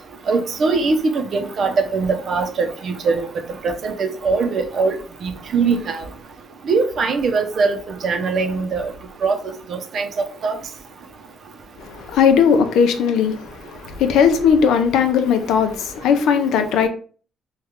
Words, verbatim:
It's so easy to get caught up in the past or future, but the present is all we, all we truly have. Do you find yourself journaling the, to process those kinds of thoughts? I do occasionally. It helps me to untangle my thoughts. I find that right